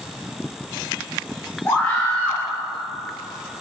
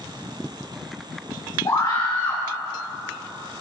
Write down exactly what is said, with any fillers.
(no speech)